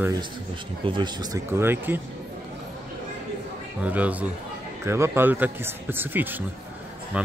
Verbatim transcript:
Jest właśnie po wyjściu z tej kolejki. Od razu kebab, ale taki specyficzny.